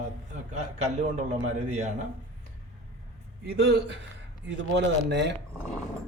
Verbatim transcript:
കല്ലുകൊണ്ടുള്ള മരവിയാണ് ഇത്. ഇതുപോലെ തന്നെ